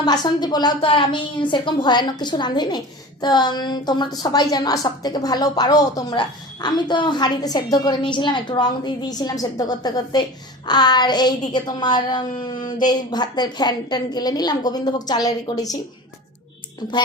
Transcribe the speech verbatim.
বাসন্তী পোলাও তো আর আমি সেরকম ভয়ানক কিছু রাঁধিনি, তো তোমরা তো সবাই জানো আর সব থেকে ভালো পারো তোমরা। আমি তো হাঁড়িতে সেদ্ধ করে নিয়েছিলাম, একটু রং দিয়ে দিয়েছিলাম সেদ্ধ করতে করতে। আর এই দিকে তোমার যে ভাতের ফ্যান ট্যান কেলে নিলাম, গোবিন্দভোগ চালেরই করেছি।